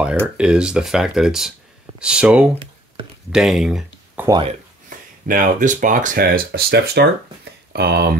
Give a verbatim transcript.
amplifier is the fact that it's so dang quiet. Now, this box has a step start. Um,